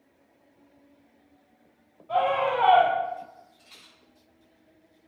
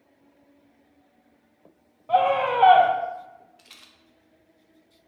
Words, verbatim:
(no speech)